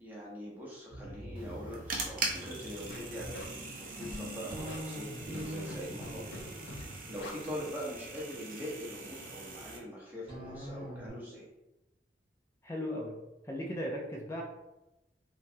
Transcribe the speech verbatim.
يعني بُص خلّيني أقول لك بصراحة فكرة إن الولاد يعتمدوا خصوصًا بقى مع شخصية الأستاذ زي ما قُلت، لو في طالب بقى مش قادر يلاقي الرموز أو المعاني المخفية في النص أوجّهها له إزاي؟ حلو أوي، خلّيه كده يركّز بقى